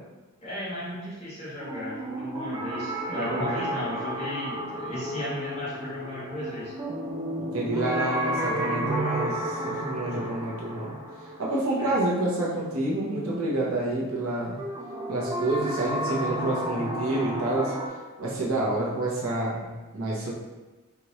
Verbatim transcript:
É, não é muito difícil eu jogar. Eu joguei uma vez. Não, uma vez não. Eu joguei esse ano mesmo, acho que eu joguei umas duas vezes. Tem que jogar exatamente, mas não jogo muito não. Ah, pô, foi um prazer conversar contigo. Muito obrigado aí pela, pelas coisas. A gente se vê no próximo retiro e tal. Vai ser da hora conversar mais sobre